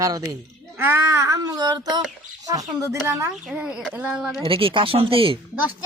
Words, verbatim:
কারা দেই হ্যাঁ আম্মু তো পছন্দ দিলা না এটা কি কাশন্তি